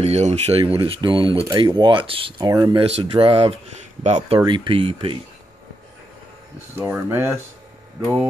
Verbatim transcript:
video and show you what it's doing with eight watts R M S of drive, about thirty P E P. This is R M S. Go.